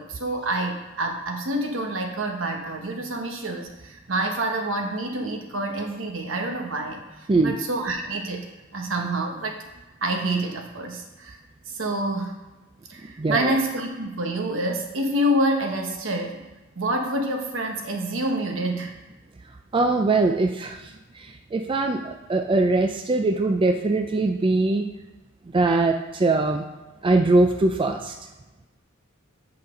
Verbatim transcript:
So I ab- absolutely don't like curd, but uh, due to some issues, my father want me to eat curd every day. I don't know why, but Hmm. so I eat it uh, somehow. But I hate it, of course. So my Yeah. next question for you is: if you were arrested, what would your friends assume you did? Uh, well, if if I'm uh, arrested, it would definitely be that um I drove too fast.